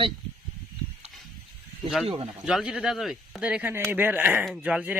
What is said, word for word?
জল জিরে দেওয়া যাবে আমাদের এখানে এবার জল জিরে